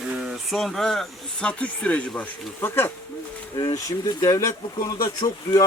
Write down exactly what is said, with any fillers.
Ee, sonra satış süreci başlıyor. Fakat e, şimdi devlet bu konuda çok duyarlı.